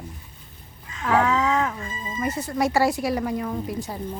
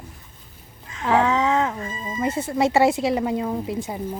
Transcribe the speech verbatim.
Ah, oo. May, may tricycle naman yung pinsan mo.